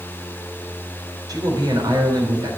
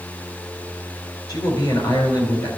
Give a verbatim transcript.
She will be in Ireland with that